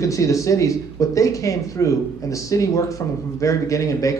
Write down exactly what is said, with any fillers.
You can see the cities, what they came through, and the city worked from, from the very beginning in Baker